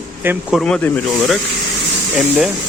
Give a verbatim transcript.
hem koruma demiri olarak hem de